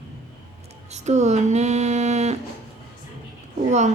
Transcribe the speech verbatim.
Stone uang